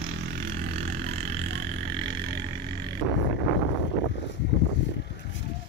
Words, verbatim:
(no speech)